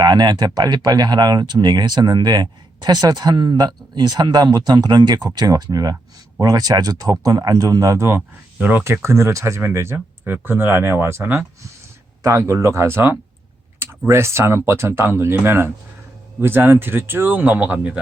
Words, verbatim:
아내한테 빨리빨리 하라고 좀 얘기를 했었는데 테슬라 탄다, 산 다음부터는 그런 게 걱정이 없습니다. 오늘같이 아주 덥건 안 좋은 날도 이렇게 그늘을 찾으면 되죠. 그늘 안에 와서는 딱 여기로 가서 레스트라는 버튼 딱 누르면은 의자는 뒤로 쭉 넘어갑니다.